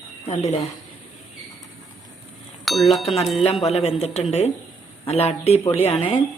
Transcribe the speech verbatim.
കണ്ടില്ലേ, ഉള്ളൊക്കെ നല്ല പോലെ വെന്തിട്ടുണ്ട്. നല്ല അടിപൊളിയാണ്.